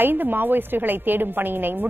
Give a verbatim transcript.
ஐந்து மாவோயிஸ்டுகளை தேடும் பணியினை